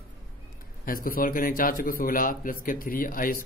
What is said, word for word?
इसको सॉल्व करेंगे, चार चौको सोलह प्लस के थ्री आई